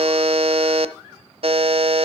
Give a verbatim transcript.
(no speech)